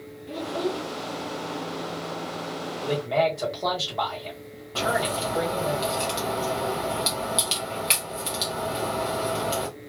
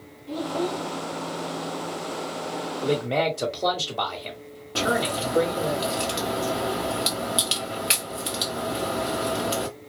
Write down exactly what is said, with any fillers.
Lig Magda plunged by him, turning and bringing them.